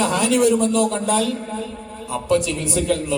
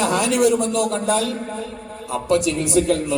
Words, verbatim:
ഹാനി വരുമെന്നോ കണ്ടാൽ അപ്പ ചികിത്സിക്കൽ